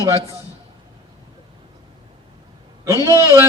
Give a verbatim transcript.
umwubatsi umwubatsi